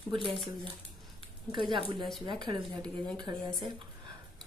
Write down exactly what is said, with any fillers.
बुले आसबू जा जा बुले आसबू जा खेल जा टे जा खेल आसे